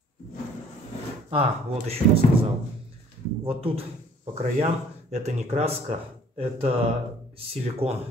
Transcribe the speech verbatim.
А, вот еще не сказал. Вот тут по краям это не краска, это силикон.